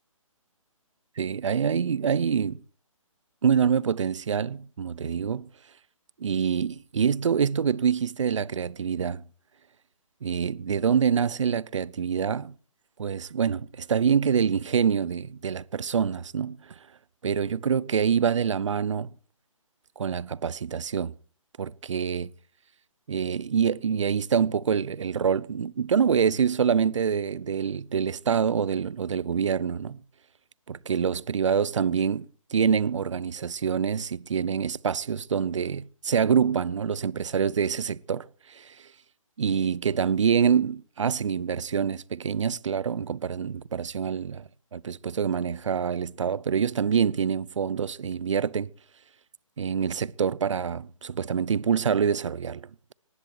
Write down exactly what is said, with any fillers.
Sí, hay hay hay un enorme potencial, como te digo, y y esto esto que tú dijiste de la creatividad, eh, ¿de dónde nace la creatividad? Pues, bueno, está bien que del ingenio de de las personas, ¿no? Pero yo creo que ahí va de la mano con la capacitación, porque, eh, y y ahí está un poco el el rol, yo no voy a decir solamente de del del Estado o del o del gobierno, ¿no? Porque los privados también tienen organizaciones y tienen espacios donde se agrupan, ¿no? Los empresarios de ese sector y que también hacen inversiones pequeñas, claro, en compara en comparación al al presupuesto que maneja el Estado, pero ellos también tienen fondos e invierten en el sector para supuestamente impulsarlo y desarrollarlo.